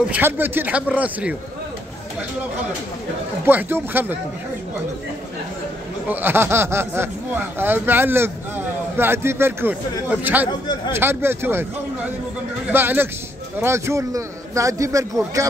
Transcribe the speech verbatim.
بشحال بغيتي لحم الراس اليوم؟ بوحدو مخلط. المعلم بعدي مركون. بشحال بشحال بغيتو هاد؟ ما عليكش رجل معدي مركون كامل.